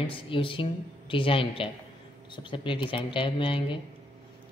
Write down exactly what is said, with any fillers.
Using design tab. तो सबसे पहले डिज़ाइन टैब में आएंगे,